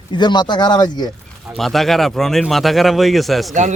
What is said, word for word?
ঈদের মাথা খারাপ আজকে, মাথা খারাপ, রনির মাথা খারাপ হয়ে গেছে আজকে।